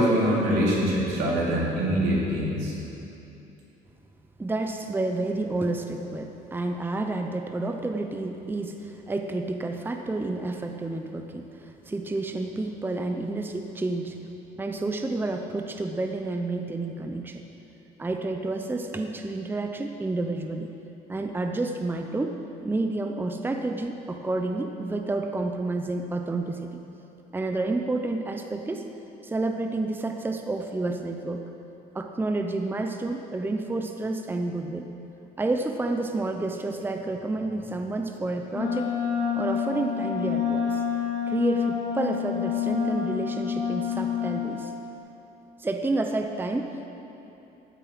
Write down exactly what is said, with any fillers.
on relationships rather than immediate gains. That's where very holistic with and add at that adaptability is a critical factor in effective networking. Situation, people and industry change and so should your approach to building and maintaining connection. I try to assess each interaction individually and adjust my tone, medium or strategy accordingly without compromising authenticity. Another important aspect is celebrating the success of your network. Acknowledging milestone, reinforce trust and goodwill. I also find the small gestures like recommending someone for a project or offering timely advice create ripple effect that strengthen relationship in subtle ways. Setting aside time